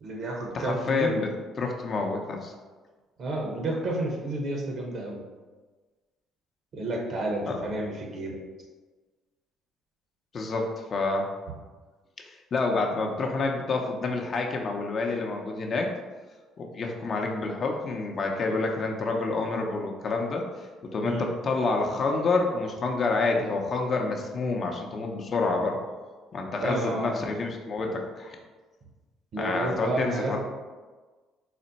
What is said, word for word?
اللي بياخد انت كف حرفيا دي. بتروح تموت نفسك. اه، اللي بياخد كف اللي في ايده دي يا اسطى جامده قوي. يقول لك تعالى نشوف آه، هنعمل فيك ايه بقى. بالظبط. ف لا، وبعد ما بتروح هناك بتقف قدام الحاكم او الوالي اللي موجود هناك، وبيحكم عليك بالحكم، وبعد كده بيقول لك ان انت راجل اونربل والكلام ده. وتقوم انت مم. بتطلع على خنجر، ومش خنجر عادي، هو خنجر مسموم عشان تموت بسرعة برضه. ما انت غزة نفسك اه، دي مش هتموتك. ما يعني هتقعد عارفها، تنزف. الحاجات